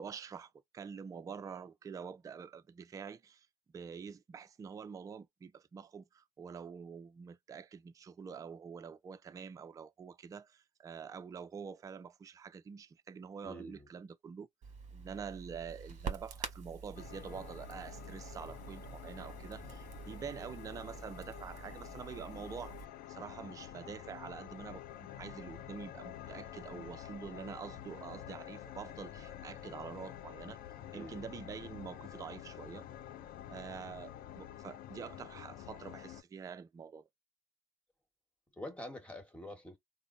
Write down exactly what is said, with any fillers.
واشرح واتكلم وابرر وكده وابدأ أبقى بدفاعي، بيز باحس إن هو الموضوع بيبقى في دماغهم هو لو متأكد من شغله أو هو لو هو تمام أو لو هو كده آآ، أو لو هو فعلًا ما فيهوش الحاجة دي مش محتاج إن هو يقعد يقول إمم. الكلام ده كله، إن أنا ال اللي أنا بافتح في الموضوع بزيادة وباقعد أ أstress على point معينة أو كده، بيبان أوي إن أنا مثلًا بادافع عن حاجة، بس أنا بيبقى الموضوع بصراحة مش بادافع على قد ما أنا باكون عايز اللي قدامي يبقى متأكد أو واصل له اللي أنا قصده قصدي عليه، فبافضل أأكد على نقط معينة، إمم. فيمكن ده بيبين موقفي ضعيف شوية. آآ، ب فدي أكتر ح فترة باحس فيها يعني بالموضوع ده. هو أنت عندك حق في النقط اللي أنت